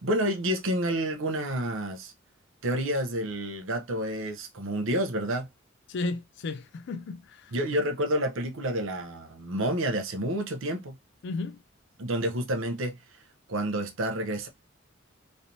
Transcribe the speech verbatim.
Bueno, y es que en algunas teorías el gato es como un dios, ¿verdad? Sí, sí. Yo, yo recuerdo la película de la momia de hace mucho tiempo, Ujú. donde justamente cuando está regresando